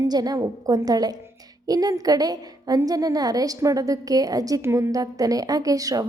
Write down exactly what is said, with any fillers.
ಅಂಜನಾ ಒಪ್ಕೊತಾಳೆ. ಇನ್ನೊಂದು ಕಡೆ ಅಂಜನನ ಅರೆಸ್ಟ್ ಮಾಡೋದಕ್ಕೆ ಅಜಿತ್ ಮುಂದಾಗ್ತಾನೆ. ಹಾಗೆ ಶ್ರವಣ್